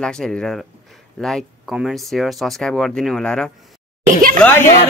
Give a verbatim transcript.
लाग्छ हेरेर like comment share subscribe गरिदिनु होला र